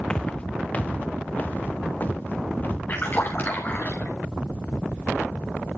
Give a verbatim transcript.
(no speech)